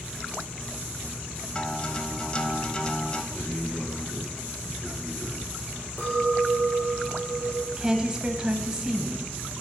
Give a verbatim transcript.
Can't you spare time to see me?